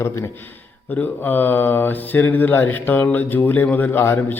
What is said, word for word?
നക്ഷത്രത്തിന് ഒരു ചെറിയ രീതിയിലുള്ള അരിഷ്ടകൾ ജൂലൈ മുതൽ ആരംഭിച്ചു